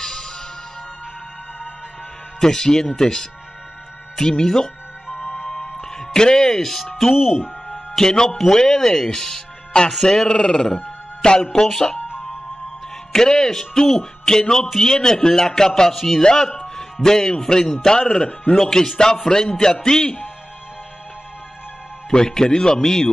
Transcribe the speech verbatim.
¿Te sientes tímido? ¿Crees tú que no puedes hacer tal cosa? ¿Crees tú que no tienes la capacidad de enfrentar lo que está frente a ti? Pues, querido amigo,